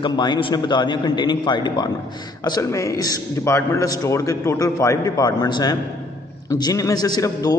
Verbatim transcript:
Combine उसने बता दिया कंटेनिंग फाइव डिपार्टमेंट। असल में इस डिपार्टमेंटल स्टोर के टोटल फाइव डिपार्टमेंट्स हैं, जिनमें से सिर्फ दो